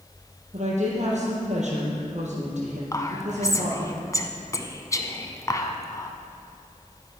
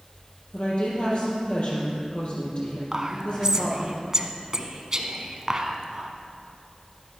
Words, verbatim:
But I did have some pleasure in proposing it to him because I thought